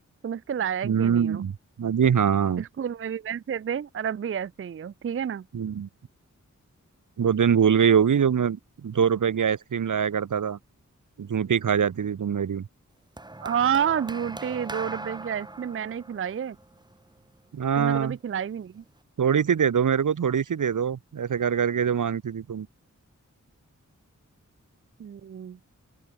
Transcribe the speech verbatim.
तुम इसके लायक भी नहीं हो। हम्म, अजी हाँ। स्कूल में भी वैसे थे और अब भी ऐसे ही हो, ठीक है ना। हम्म, वो दिन भूल गई होगी जो मैं दो रुपए की आइसक्रीम लाया करता था, झूठी खा जाती थी तुम मेरी। हाँ, झूठी दो रुपए की आइसक्रीम मैंने ही खिलाई है। तुमने तो हाँ, कभी खिलाई भी नहीं है। थोड़ी सी दे दो मेरे को, थोड़ी सी दे दो, ऐसे कर करके जो मांगती थी तुम। हम्म।